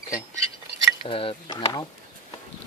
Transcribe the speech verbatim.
Okay, uh, now